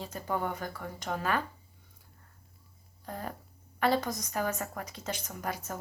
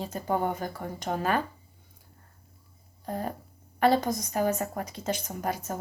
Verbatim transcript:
nietypowo wykończona, ale pozostałe zakładki też są bardzo